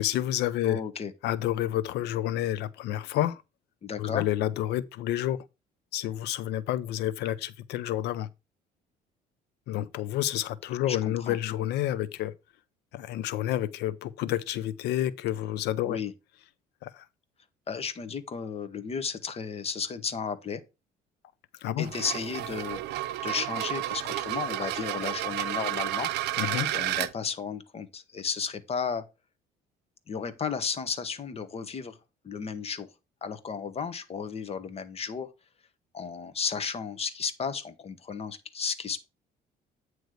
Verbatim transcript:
Si vous avez OK, adoré votre journée la première fois, vous d'accord. allez l'adorer tous les jours, si vous vous souvenez pas que vous avez fait l'activité le jour d'avant. Donc pour vous, ce sera toujours Je une nouvelle comprends. journée avec, heu, une journée avec, heu, beaucoup d'activités que vous adorez. Oui. Bah, je me dis que le mieux, ce serait ce serait de s'en rappeler Ah et bon? d'essayer de de changer parce qu'autrement, on va vivre la journée normalement et Mmh. on va pas s'en rendre compte et ce serait pas il y aurait pas la sensation de revivre le même jour. Alors qu'en revanche, revivre le même jour en sachant ce qui se passe, en comprenant ce qui ce qui se